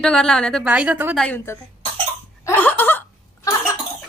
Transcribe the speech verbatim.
गर्ला भने त भाइ जतोको दाइ हुन्छ त